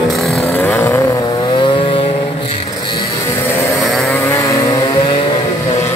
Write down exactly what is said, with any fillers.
(no speech)